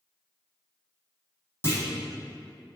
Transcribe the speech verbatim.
(no speech)